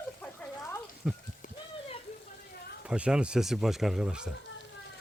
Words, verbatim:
Paşa ya. Paşanın sesi başka arkadaşlar.